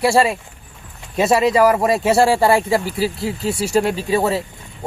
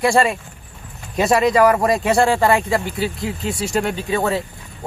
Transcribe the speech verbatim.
কেশারে কেশারে যাওয়ার পরে কেশারে তারা কিতা বিক্রি কি সিস্টেমে বিক্রি করে